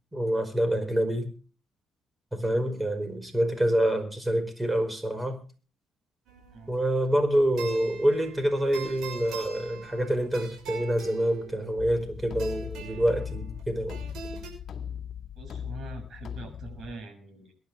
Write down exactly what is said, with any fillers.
وأفلام أجنبي. أنت فاهم يعني، سمعت كذا مسلسلات كتير أوي الصراحة. وبرضو قول لي أنت كده، طيب إيه ال- الحاجات اللي أنت كنت بتعملها زمان كهوايات وكده ودلوقتي كده؟ بص، هو أنا بحب أكتر هواية يعني